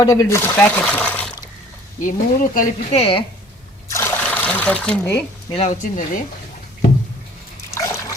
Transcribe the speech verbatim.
Double రుచి packet ఈ మూడు కలిపితే ఎంత వచ్చింది, ఇలా వచ్చింది అది.